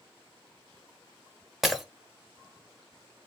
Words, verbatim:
(no speech)